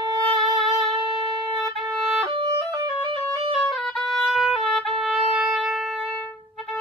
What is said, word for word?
(no speech)